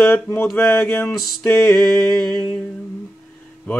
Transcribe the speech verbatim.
mot vägens sten.